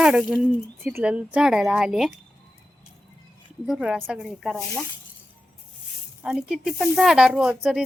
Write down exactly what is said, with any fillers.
झाड घेऊन तिथलं झाडायला आले दुर्ळा सगळे करायला आणि किती पण झाडा रोज जरी